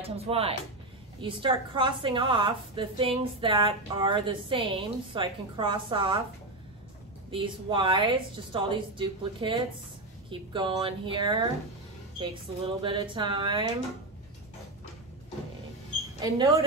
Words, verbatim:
Times Y. You start crossing off the things that are the same, so I can cross off these Y's, just all these duplicates. Keep going here. Takes a little bit of time. And notice